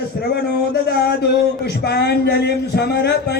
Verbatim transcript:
श्रवणो ददातु पुष्पाञ्जलिं समर्पयामि।